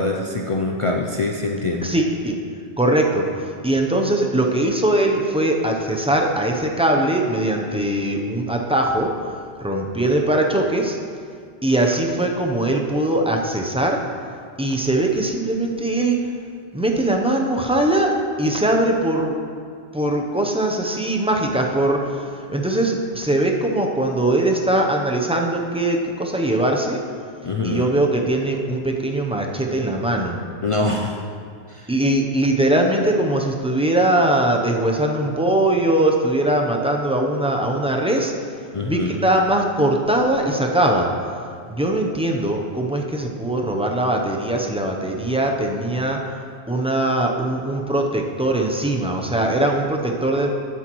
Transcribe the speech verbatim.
Así como un cable, sí, sí entiendo. Sí, correcto. Y entonces lo que hizo él fue accesar a ese cable mediante un atajo, romper el parachoques, y así fue como él pudo accesar. Y se ve que simplemente él mete la mano, jala y se abre por, por cosas así mágicas. Por... Entonces se ve como cuando él está analizando qué, qué cosa llevarse, uh-huh. y yo veo que tiene un pequeño machete en la mano. No. Y literalmente como si estuviera deshuesando un pollo, estuviera matando a una, a una res, uh-huh. vi que nada más cortaba y sacaba. Yo no entiendo cómo es que se pudo robar la batería si la batería tenía una, un, un protector encima, o sea, era un protector de